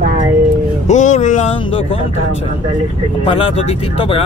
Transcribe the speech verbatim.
Urlando contro il cielo. Ho parlato di Tito Bravi.